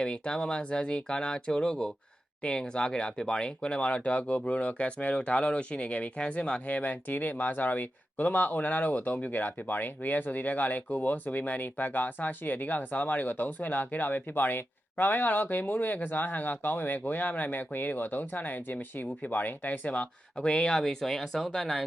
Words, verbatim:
ပြီးကမ်မမဇက်စီကာနာချိုတို့ကိုတင်ကစားခဲ့တာဖြစ်ပါတယ်ကွင်းထဲမှာတော့ဒေါ်ကိုဘရူနိုကက်စမဲရိုဒါလော်တို့ရှိနေခဲ့ပြီးခန်းစစ်မှာဟဲဗန်ဒီလစ်မာဇာရာဘီကိုသမာအိုနာနာတို့ကိုအသုံးပြုခဲ့တာဖြစ်ပါတယ်ရီယယ်ဆိုဒီတက်ကလည်းကိုဘောဇူဘီမန်နီဘက်ကအဆရှိတဲ့အဓိကကစားသမားတွေကိုသုံးဆွဲလာခဲ့တာပဲဖြစ်ပါတယ်ပရာပိုင်းကတော့ဂိမ်းမိုးတို့ရဲ့ကစားဟန်ကကောင်းပေမဲ့ဂိုးရမနိုင်မဲ့အခွင့်အရေးတွေကိုသုံးချနိုင်ခြင်းမရှိဘူးဖြစ်ပါတယ်တိုက်စစ်မှာအခွင့်အရေးရပြီဆိုရင်အဆုံးသတ်နိုင်